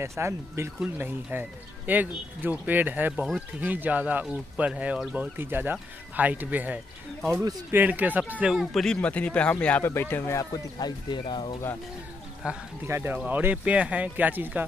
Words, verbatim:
ऐसा बिल्कुल नहीं है। एक जो पेड़ है बहुत ही ज़्यादा ऊपर है और बहुत ही ज़्यादा हाइट पे है और उस पेड़ के सबसे ऊपरी मथनी पे हम यहाँ पे बैठे हुए हैं, आपको दिखाई दे रहा होगा, हाँ दिखाई दे रहा होगा। और ये पेड़ है क्या चीज़ का,